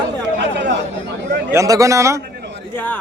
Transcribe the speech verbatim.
ఎంత కొన్నానా?